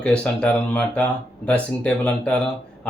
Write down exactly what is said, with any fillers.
Case అంటారనమాట, dressing table అంటారు.